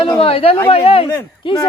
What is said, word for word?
ভাই দেন ভাই এই কি